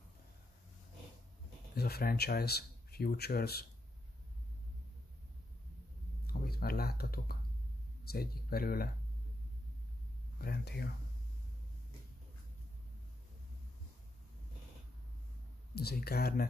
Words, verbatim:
Ez a franchise Futures, amit már láttatok, az egyik belőle, Rentél. Ez egy Garnet